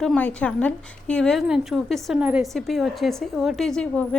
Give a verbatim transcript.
To my channel. ఈరోజు నేను చూపిస్తున్న రెసిపీ వచ్చేసి ఓటీజీ ఓవెన్